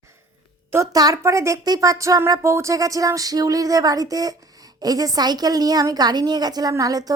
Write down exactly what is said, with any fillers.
তো তারপরে দেখতেই পাচ্ছ আমরা পৌঁছে গেছিলাম শিউলিদের বাড়িতে। এই যে সাইকেল নিয়ে আমি গাড়ি নিয়ে গেছিলাম, নাহলে তো